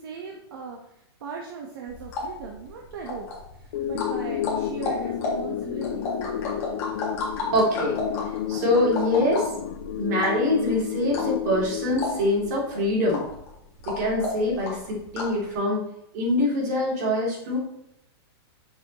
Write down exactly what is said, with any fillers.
save a partial sense of rhythm, not by rules, but by shared responsibility. Okay, so yes, marriage receives a person's sense of freedom. We can say by shifting it from individual choice to